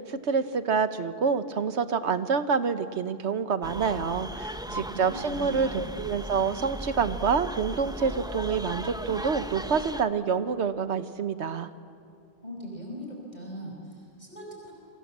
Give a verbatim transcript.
스트레스가 줄고 정서적 안정감을 느끼는 경우가 많아요. 직접 식물을 돌보면서 성취감과 공동체 소통의 만족도도 높아진다는 연구 결과가 있습니다. 어, 되게 흥미롭다. 스마트폰